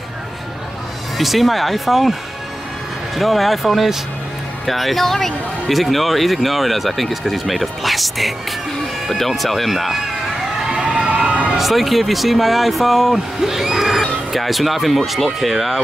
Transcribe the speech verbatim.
You see my iPhone? Do you know what my iPhone is? Guys, ignoring. He's ignoring. He's ignoring us. I think it's because he's made of plastic. But don't tell him that. Slinky, have you seen my iPhone? Guys, we're not having much luck here, are we?